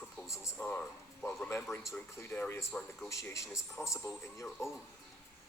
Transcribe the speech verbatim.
proposals are, while remembering to include areas where negotiation is possible in your own.